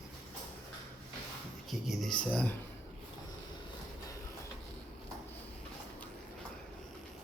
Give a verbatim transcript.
iki gidişse